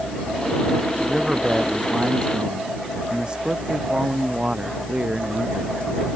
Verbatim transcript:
The riverbed winds in, making the swiftly flowing water clear and limpid.